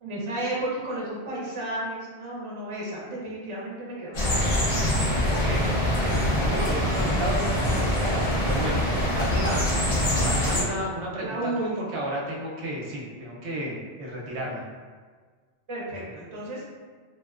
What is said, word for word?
En esa época y con esos paisajes, no, no, no, esa, definitivamente me quedo con esa. Bueno, Camila, hazme una, una La pregunta tú porque última. ahora tengo que, sí, tengo que eh, retirarme. Perfecto. Entonces,